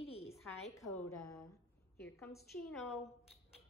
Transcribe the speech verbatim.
Ladies, hi Coda. Here comes Chino.